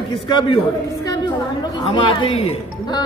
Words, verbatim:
किसका भी हो किसका भी हो हम लोग हम आते ही है।